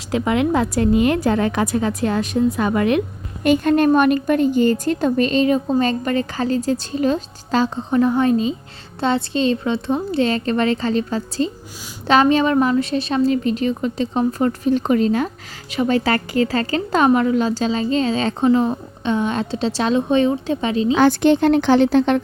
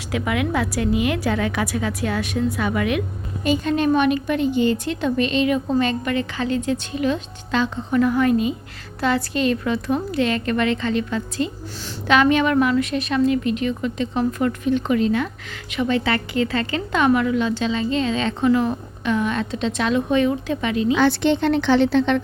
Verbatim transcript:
আসতে পারেন বাচ্চা নিয়ে যারা কাছাকাছি আসেন সাভারের। এখানে আমি অনেকবারই গিয়েছি, তবে এইরকম একবারে খালি যে ছিল তা কখনো হয়নি। তো আজকে এই প্রথম যে একেবারে খালি পাচ্ছি। তো আমি আবার মানুষের সামনে ভিডিও করতে কমফোর্ট ফিল করি না, সবাই তাকিয়ে থাকেন, তো আমারও লজ্জা লাগে। এখনও এতটা চালু হয়ে উঠতে পারিনি। আজকে এখানে খালি থাকার